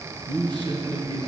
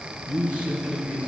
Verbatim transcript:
You simply